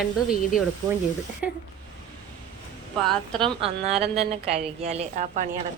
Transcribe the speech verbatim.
കണ്ടു, വീഡിയോ എടുക്കുകയും ചെയ്ത്. പാത്രം അന്നേരം തന്നെ കഴുകിയാൽ ആ പണി